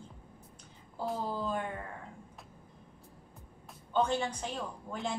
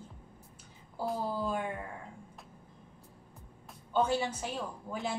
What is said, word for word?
or okay lang sa'yo, wala